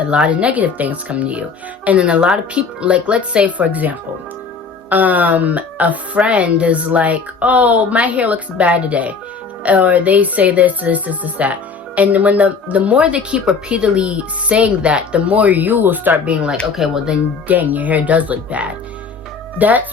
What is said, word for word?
a lot of negative things come to you. And then a lot of people, like, let's say, for example, um, a friend is like, oh, my hair looks bad today. Or they say this, this, this, this, that. And when the, the more they keep repeatedly saying that, the more you will start being like, okay, well then, dang, your hair does look bad. That's